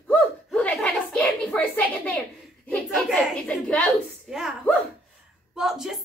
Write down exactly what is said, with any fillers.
Whew, whew, that kind of scared me for a second there. It's, it's, okay. it's, a, it's a ghost. Yeah. Whew. Well, just